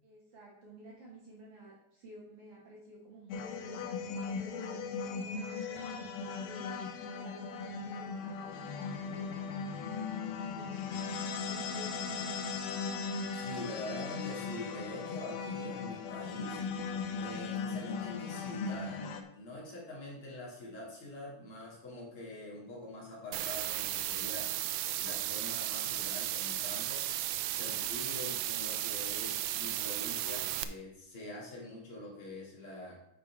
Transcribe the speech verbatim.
Exacto, mira que a mí siempre me ha sido, me ha parecido como muy interesante ese tema de, de, de la cosmovisión Sí, verdaderamente sí. De hecho, aquí en mi país eh, hacemos visita, no exactamente en la ciudad, ciudad, más como que un poco más apartado de lo que sería la zona más rural en el campo, pero sí en, en lo que es mi provincia eh, se hace mucho lo que es la